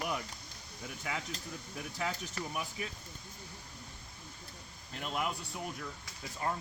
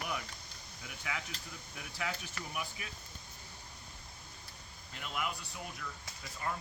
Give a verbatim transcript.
plug that attaches to the that attaches to a musket and allows a soldier that's armed